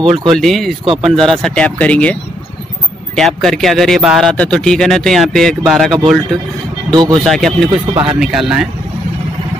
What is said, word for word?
Bolt खोल दिए, इसको अपन ज़रा सा टैप करेंगे। टैप करके अगर ये बाहर आता तो ठीक है, ना तो यहाँ पे एक बारह का बोल्ट दो घुसा के अपने को इसको बाहर निकालना है।